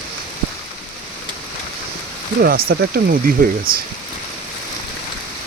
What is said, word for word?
পুরো রাস্তাটা একটা নদী হয়ে গেছে।